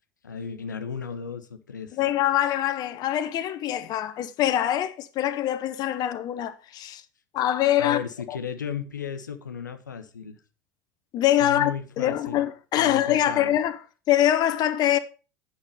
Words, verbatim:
Adivinar una o dos o tres. Venga, vale, vale. A ver, ¿quién empieza? Espera, ¿eh? Espera que voy a pensar en alguna. A ver. A ver, si quieres yo empiezo con una fácil. Venga, vale. Muy fácil. Venga, te veo, te veo bastante